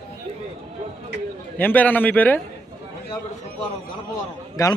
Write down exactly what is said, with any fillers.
ఏం పేరన్నా మీ పేరు? గణపవరం.